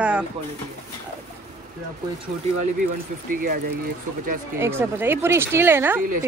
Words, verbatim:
Quality है। फिर आपको ये छोटी वाली भी एक सौ पचास की आ जाएगी, एक सौ पचास की। एक सौ पचास, ये पूरी स्टील है ना?